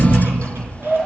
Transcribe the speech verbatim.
(no speech)